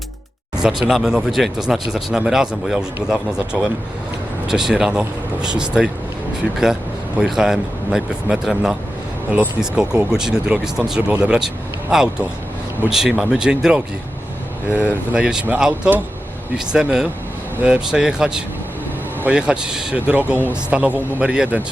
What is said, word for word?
Zaczynamy nowy dzień, to znaczy zaczynamy razem, bo ja już go dawno zacząłem. Wcześniej rano, po szóstej, chwilkę pojechałem najpierw metrem na lotnisko, około godziny drogi stąd, żeby odebrać auto, bo dzisiaj mamy dzień drogi. Wynajęliśmy auto i chcemy przejechać, pojechać drogą stanową numer jeden,